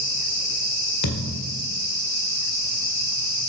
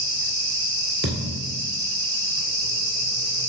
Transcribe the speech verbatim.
(no speech)